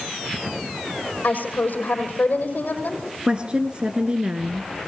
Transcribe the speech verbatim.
I suppose you haven't heard anything of them? Question seventy-nine.